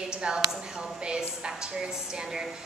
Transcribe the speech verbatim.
developed some health-based bacteria standard